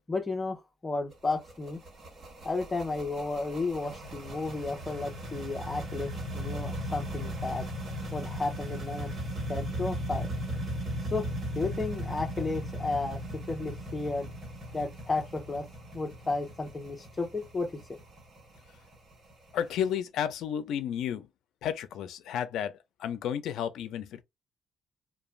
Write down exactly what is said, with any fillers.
But you know what bugs me? Every time I go rewatch the movie, I feel like the actors knew something bad would happen the moment that drone fired. So, do you think accolades uh, secretly feared that Patroclus would try something stupid? What do you say? Achilles absolutely knew Patroclus had that I'm going to help even if it